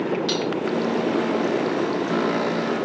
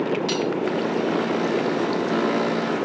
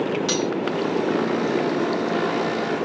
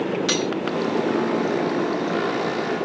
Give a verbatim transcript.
(no speech)